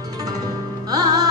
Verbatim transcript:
(no speech)